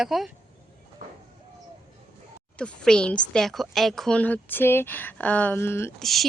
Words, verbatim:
দেখো তো ফ্রেন্ডস, দেখো এখন হচ্ছে